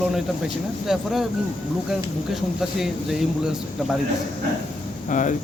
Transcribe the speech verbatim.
নয়তাম পাইছি না, তারপরে লোকের মুখে শুনতেছি যে অ্যাম্বুলেন্স একটা বাড়ি দিচ্ছে।